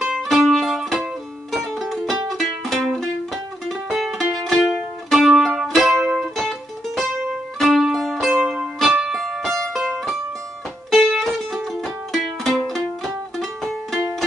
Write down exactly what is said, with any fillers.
(no speech)